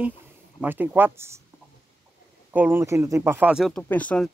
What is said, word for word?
Mas tem quatro colunas que ainda tem para fazer. Eu tô pensando